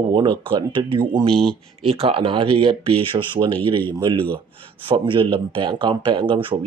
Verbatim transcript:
wona kan te du umi e ka na he pe sho so na ire melga fam je lam pe kan pe ngam sho